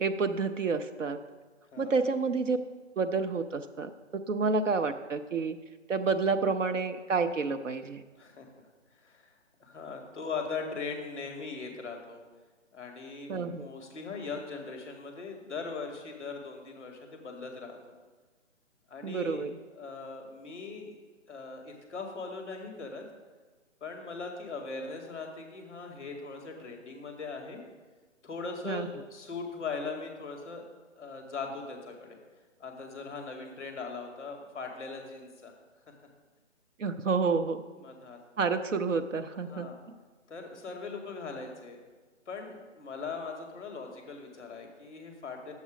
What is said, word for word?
काही पद्धती असतात. मग हां. त्याच्यामध्ये जे बदल होत असतात, तर तुम्हाला काय वाटतं, की त्या बदलाप्रमाणे काय केलं पाहिजे? हां, तो आता ट्रेंड नेहमी येत राहतो आणि हं, हं. मोस्टली हां, यंग जनरेशनमध्ये दरवर्षी, दर दोन तीन वर्ष ते बदलत राहतं. आणि बरोबर. अ, मी अ, इतका फॉलो नाही करत, पण मला ती अवेअरनेस राहते, की हां, हे थोडंसं ट्रेंडिंगमध्ये आहे. थोडंसं हां, हां. सूट व्हायला मी थोडंसं अ, जातो त्याच्याकडे. आता जर हा नवीन ट्रेंड आला होता फाटलेल्या जीन्सचा. हो, हो, हो. मधात. फारच सुरू होतं. हां, तर सर्व लोकं घालायचे. पण मला माझा थोडा लॉजिकल विचार आहे, की हे फाटेल